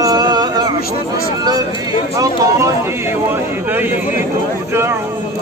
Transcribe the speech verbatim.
أعبد الذي فطرني وإليه ترجعون.